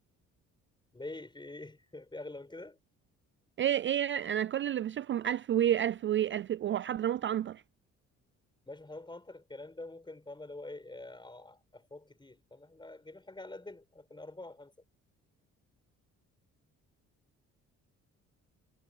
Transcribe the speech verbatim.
ليه؟ في ايه؟ في اغلى من كده؟ ايه ايه، انا كل اللي بشوفهم الف وي الف وي الف وحضرموت عنتر. ماشي، حضرتك عنتر الكلام ده ممكن، فاهم اللي هو ايه، آه، افراد كتير، فاهم، احنا جايبين حاجه على قدنا، احنا كنا اربعه خمسه.